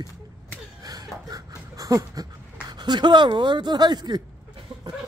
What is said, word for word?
What's going on, man? Why are we so high school?